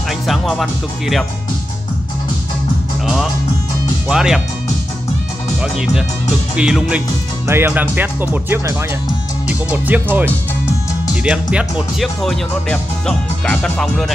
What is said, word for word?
Ánh sáng hoa văn cực kỳ đẹp. Đó, quá đẹp. Các nhìn nhá, cực kỳ lung linh. Đây em đang test có một chiếc này các nhỉ, chỉ có một chiếc thôi, chỉ đem test một chiếc thôi nhưng nó đẹp rộng cả căn phòng luôn này.